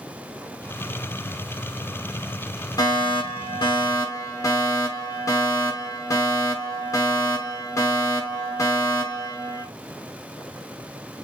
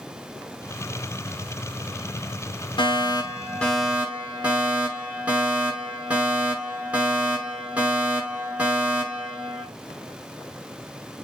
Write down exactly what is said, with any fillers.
(no speech)